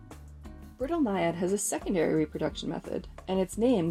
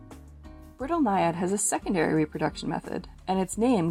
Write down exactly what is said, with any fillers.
Brittle naiad has a secondary reproduction method, and its name